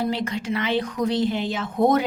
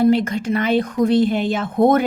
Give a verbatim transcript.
में घटनाएं हुई है या हो